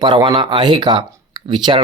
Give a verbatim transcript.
परवाना आहे का विचार